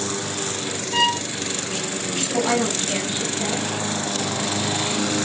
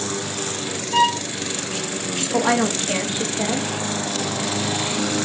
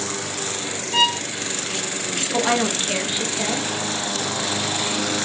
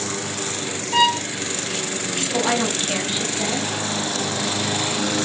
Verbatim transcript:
Oh, I don't care, she said.